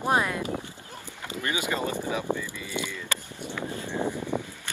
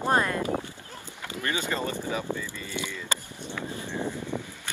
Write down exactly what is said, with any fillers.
one. We're just gonna lift it up, baby. It's not in there.